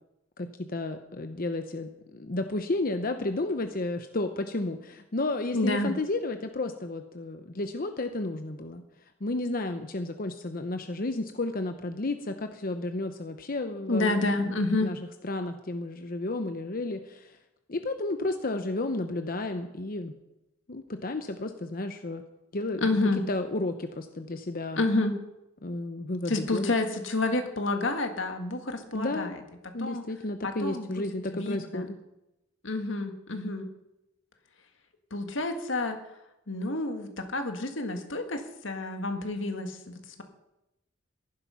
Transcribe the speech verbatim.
какие-то, э, делать, э, допущения, да, придумывать, э, что, почему. Но если не Да. фантазировать, а просто вот, э, для чего-то это нужно было. Мы не знаем, чем закончится на наша жизнь, сколько она продлится, как всё обернётся вообще во Да-да. в Мгм. наших странах, где мы ж живём или жили. И поэтому просто живём, наблюдаем и, ну, пытаемся просто, знаешь, э, делать Мгм. какие-то уроки просто для себя, Мгм. э, То выводы есть, делать. получается, человек полагает, а Бог Да, располагает, и потом действительно, так и есть потом в жизни, будет так и видно. происходит. Мгм, мгм. Получается, ну, такая вот жизненная стойкость, э, вам привилась вот с ва